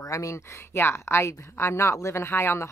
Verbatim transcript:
I mean, yeah, I, I'm not living high on the